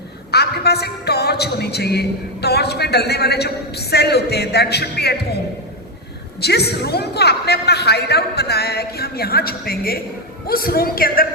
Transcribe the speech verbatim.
आपके पास एक टॉर्च होनी चाहिए, टॉर्च में डलने वाले जो सेल होते हैं, that should be at home. जिस रूम को आपने अपना हाइड आउट बनाया है कि हम यहाँ छुपेंगे, उस रूम के अंदर